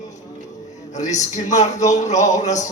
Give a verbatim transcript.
Rischi mardo aurora